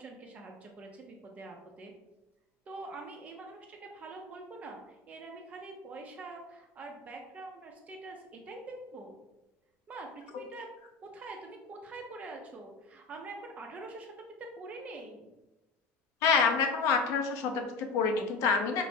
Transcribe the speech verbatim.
জনকে সাহায্য করেছে বিপদে আপদে, তো আমি এই মানুষটাকে ভালো বলবো না? এর আমি খালি পয়সা আর ব্যাকগ্রাউন্ড আর স্ট্যাটাস এটাই দেখবো? মা, পৃথিবীটা কোথায়, তুমি কোথায় পড়ে আছো? আমরা এখন আঠারোশো শতাব্দীতে পড়ে নেই। হ্যাঁ, আমরা এখনো আঠারোশো শতাব্দীতে পড়িনি, কিন্তু আমি না